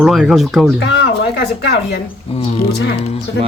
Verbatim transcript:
ร้อยเก้าสิบเก้าเหรียญเก้าร้อยเก้าสิบเก้าเหรียญบูชา